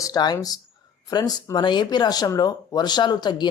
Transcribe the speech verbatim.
Times. Friends, మన AP రాష్ట్రంలో వర్షాలు తగ్గి